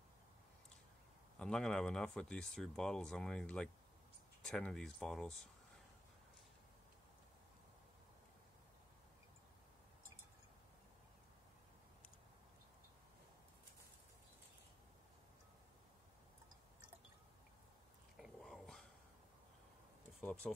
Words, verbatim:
I'm not gonna have enough with these three bottles. I'm gonna need like ten of these bottles. Wow. They fill up so